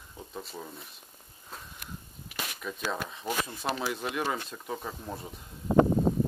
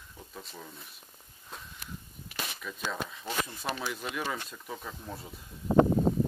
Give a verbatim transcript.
Вот такой у нас котяра. В общем, самоизолируемся кто как может.